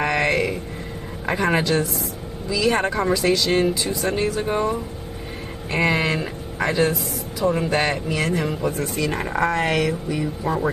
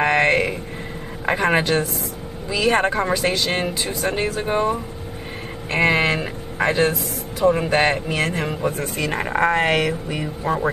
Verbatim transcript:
I, I kind of just, we had a conversation two Sundays ago, and I just told him that me and him wasn't seeing eye to eye. We weren't working